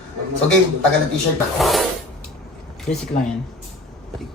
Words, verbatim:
So, okay, tagal ng t-shirt na. Basic lang yan.